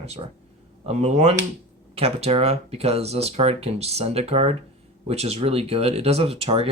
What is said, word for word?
sorry. Um, one Capitera, because this card can send a card, which is really good. It does have to target